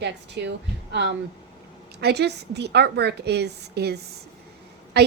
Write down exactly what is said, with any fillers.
X two. Um, I just, the artwork is, is, I,